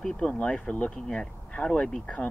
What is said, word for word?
People in life are looking at, how do I become